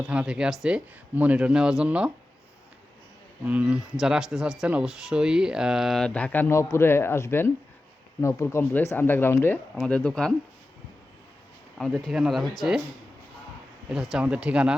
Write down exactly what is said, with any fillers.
থানা থেকে আসছে মনিটর নেওয়ার জন্য। যারা আসতে চাচ্ছেন অবশ্যই ঢাকা নওপুরে আসবেন, নওপুর কমপ্লেক্স আন্ডারগ্রাউন্ডে আমাদের দোকান। আমাদের ঠিকানাটা হচ্ছে এটা হচ্ছে আমাদের ঠিকানা।